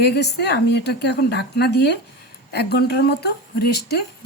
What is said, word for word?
হয়ে গেছে। আমি এটাকে এখন ঢাকনা দিয়ে এক ঘন্টার মতো রেস্টে